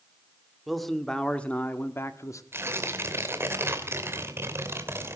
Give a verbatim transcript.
Wilson Bowers and I went back for this